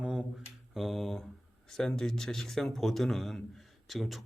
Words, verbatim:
뭐 어, 샌드위치 식생 보드는 지금